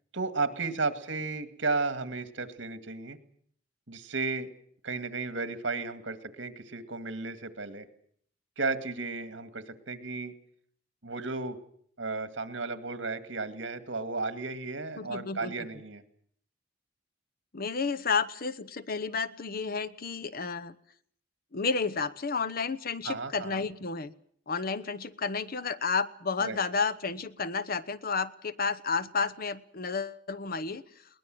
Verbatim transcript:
तो आपके हिसाब से क्या हमें स्टेप्स लेने चाहिए जिससे कहीं न कहीं वेरीफाई हम कर सकें किसी को मिलने से पहले? क्या चीज़ें हम कर सकते हैं कि वो जो अ, सामने वाला बोल रहा है कि आलिया है तो वो आलिया ही है और कालिया नहीं है? मेरे हिसाब से सबसे पहली बात तो ये है कि अ, मेरे हिसाब से ऑनलाइन हाँ, फ्रेंडशिप हाँ, हाँ, करना हाँ। ही क्यों है? ऑनलाइन फ्रेंडशिप करना ही क्यों? अगर आप बहुत राइट। ज़्यादा फ्रेंडशिप करना चाहते हैं, तो आपके पास आस-पास में आप नज़र घुमाइए